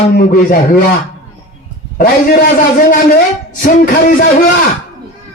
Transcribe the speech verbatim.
मुगै जाहोआ रायजो राजाजों आङो सोंखारि जाहोआ